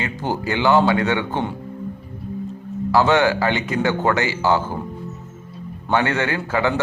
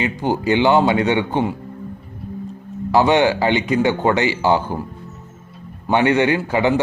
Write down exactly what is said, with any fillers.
மீட்பு எல்லா மனிதருக்கும் அவர் அளிக்கின்ற கொடை ஆகும். மனிதரின் கடந்த